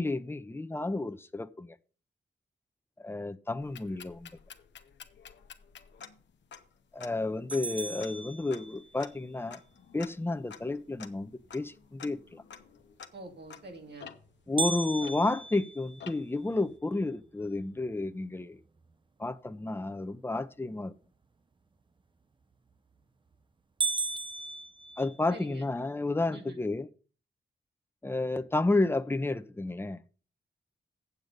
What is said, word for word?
மொழியிலயுமே இல்லாத ஒரு சிறப்புங்க. அ தமிழ் மொழியில உண்டுங்க. அ வந்து அது வந்து பார்த்தீங்கன்னா, பேசுனா அந்த தலைப்புல நம்ம வந்து பேசிக்கொண்டே இருக்கலாம். ஓஹோ! சரிங்க. ஒரு வார்த்தைக்கு வந்து எவ்வளவு பொருள் இருக்கிறது என்று நீங்கள் பார்த்தோம்னா, அது ரொம்ப ஆச்சரியமா இருக்கும். அது சரிங்க. பார்த்தீங்கன்னா, ம்ஹ்ம். உதாரணத்துக்கு தமிழ் அப்படின்னே எடுத்துக்கங்களேன்.